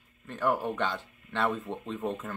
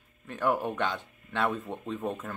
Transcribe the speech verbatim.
I mean, oh, oh God! Now we've we've woken him.